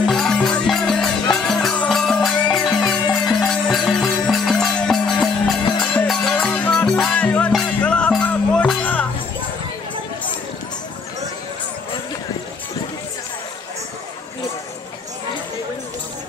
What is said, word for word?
(no speech)